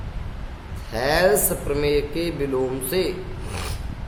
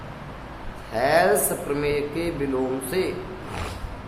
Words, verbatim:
है सप्रमेय के विलोम से